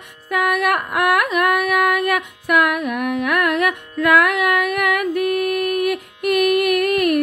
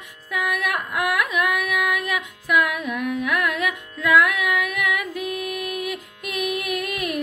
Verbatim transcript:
sa ga a ga ga ga sa ga ga ga ra ga ga di